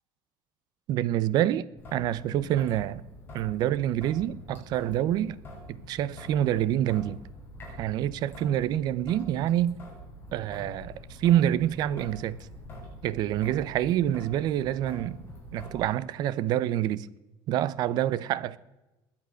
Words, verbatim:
بالنسبة لي أنا ش- بشوف إن إن الدوري الإنجليزي أكتر دوري اتشاف فيه مدربين جامدين. يعني إيه اتشاف فيه مدربين جامدين؟ يعني آه في مدربين فيه عملوا إنجازات. الإنجاز الحقيقي بالنسبة لي لازم إنك تبقى عملت حاجة في الدوري الإنجليزي. ده أصعب دوري اتحقق فيه.